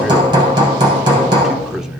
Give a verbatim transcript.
Two prisoners.